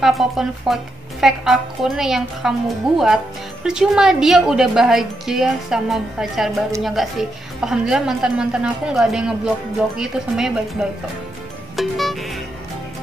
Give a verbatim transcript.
apapun fake akun yang kamu buat, percuma, dia udah bahagia sama pacar barunya, gak sih? Alhamdulillah mantan-mantan aku gak ada yang ngeblok-blok gitu, semuanya baik-baik kok.